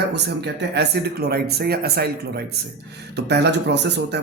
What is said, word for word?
उसे हम कहते हैं एसिड क्लोराइड से या एसाइल क्लोराइड से। तो पहला जो प्रोसेस होता है